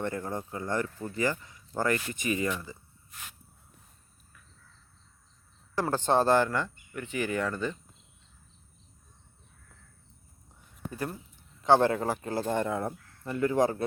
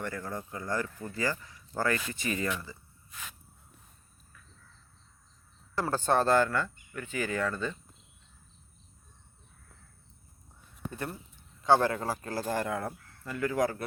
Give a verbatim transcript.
വരകളൊക്കെ ഉള്ള ഒരു പുതിയ വെറൈറ്റി ചീരയാണിത്. നമ്മുടെ സാധാരണ ഒരു ചീരയാണിത്. ഇതും കവരകളൊക്കെ ഉള്ള ധാരാളം നല്ലൊരു വർഗ്ഗ